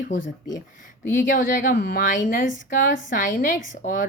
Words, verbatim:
हो सकती है। तो ये क्या हो जाएगा, माइनस का साइन एक्स और